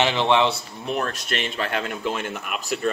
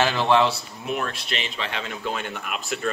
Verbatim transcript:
And it allows more exchange by having them going in the opposite direction.